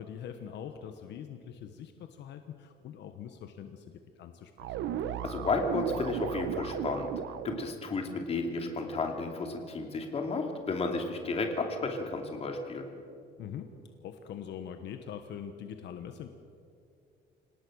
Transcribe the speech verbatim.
Die helfen auch, das Wesentliche sichtbar zu halten und auch Missverständnisse direkt anzusprechen. Also Whiteboards finde ich auf jeden Fall spannend. Gibt es Tools, mit denen ihr spontan Infos im Team sichtbar macht, wenn man sich nicht direkt absprechen kann zum Beispiel? Mhm. Oft kommen so Magnettafeln, digitale Messen